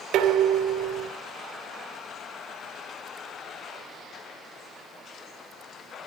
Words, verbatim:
(no speech)